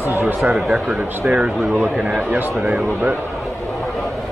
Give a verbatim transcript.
This is a set of decorative stairs we were looking at yesterday a little bit.